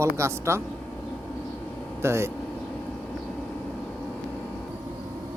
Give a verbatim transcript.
ফল গাছটা। তাই